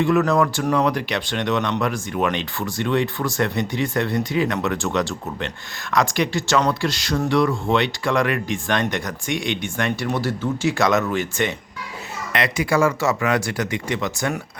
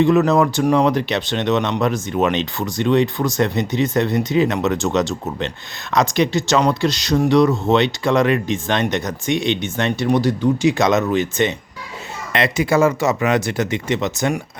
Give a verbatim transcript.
এগুলো নেওয়ার জন্য আমাদের ক্যাপশনে দেওয়া number zero one eight four zero eight four seven three seven three এই নাম্বারে যোগাযোগ করবেন। আজকে একটি চমৎকার সুন্দর হোয়াইট কালারের ডিজাইন দেখাচ্ছি। এই ডিজাইনটির মধ্যে দুটি কালার রয়েছে। একটি কালার তো আপনারা যেটা দেখতে পাচ্ছেন